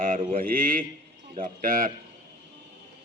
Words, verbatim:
और वही डॉक्टर।